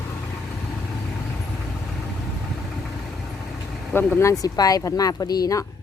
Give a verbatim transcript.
รวมกำลังสิไปผัดมาพอดีเนาะ